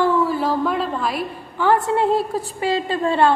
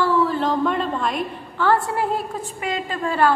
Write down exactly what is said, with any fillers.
लौमड़ भाई, आज नहीं कुछ पेट भरा।